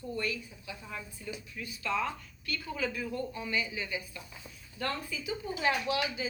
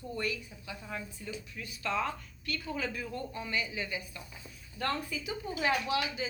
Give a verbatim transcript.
Oui, ça pourrait faire un petit look plus sport. Puis pour le bureau, on met le veston. Donc, c'est tout pour la boîte de